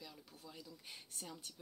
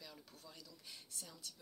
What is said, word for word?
perd le pouvoir. Et donc c'est un petit peu